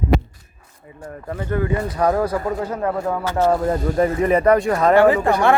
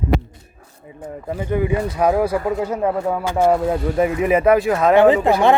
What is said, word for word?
એટલે તમે જો વિડીયોને સારો સપોર્ટ કરશો ને આપણે તમારા માટે આ બધા જોરદાર વિડીયો લેતા આવશું. હારા લોકો